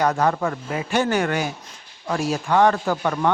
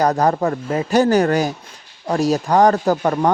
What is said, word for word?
आधार पर बैठे न रहें और यथार्थ परमार्थ